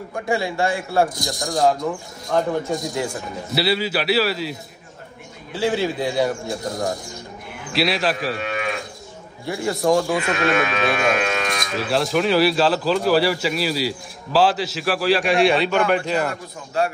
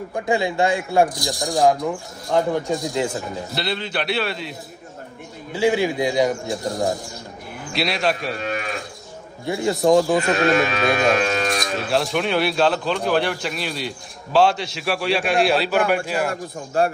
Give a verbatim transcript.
ਇਕੱਠੇ ਲੈਂਦਾ एक लाख पचहत्तर हजार ਨੂੰ आठ ਬੱਚੇ ਅਸੀਂ ਦੇ ਸਕਦੇ ਹਾਂ। ਡਿਲੀਵਰੀ ਤੁਹਾਡੀ ਹੋਵੇ ਦੀ ਡਿਲੀਵਰੀ ਵੀ ਦੇ ਦਿਆਂਗੇ पचहत्तर हजार ਕਿੰਨੇ ਤੱਕ ਜਿਹੜੀ सौ दो सौ ਕਿਲੋਮੀਟਰ ਦੇ ਦਿਆਂਗੇ। ਇਹ ਗੱਲ ਸੋਹਣੀ ਹੋ ਗਈ, ਗੱਲ ਖੋਲ ਕੇ ਹੋ ਜਾਵੇ ਚੰਗੀ ਹੁੰਦੀ। ਬਾਅਦ ਤੇ ਸ਼ਿਕਾ ਕੋਈ ਆਖਿਆ ਸੀ ਹਰੀਪੁਰ ਬੈਠੇ ਆ।